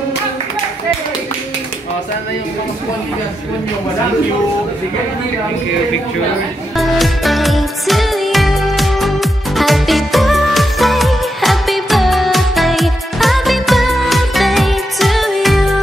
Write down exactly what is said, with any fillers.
Oh, sana yung mga swan niya, swan niyo. Thank you. Thank you, picture. Happy birthday, happy birthday, happy birthday to you.